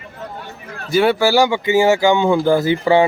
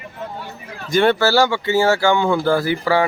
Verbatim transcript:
ਜਿਵੇਂ ਪਹਿਲਾਂ ਬੱਕਰੀਆਂ ਦਾ ਕੰਮ ਹੁੰਦਾ ਸੀ ਪੁਰਾਣੇ